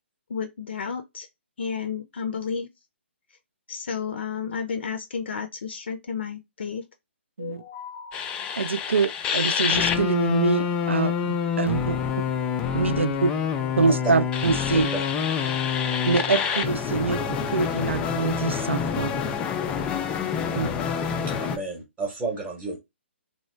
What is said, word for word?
with doubt and unbelief. So um, I've been asking God to strengthen my faith. Elle dit que elle sait juste que l'ennemi a un beaucoup mis des doutes dans sa pensée. Mais elle prie au Seigneur que la grandisse. Amen. La foi grandit.